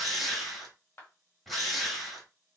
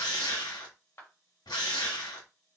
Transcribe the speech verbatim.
(no speech)